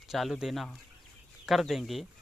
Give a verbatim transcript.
चालू देना कर देंगे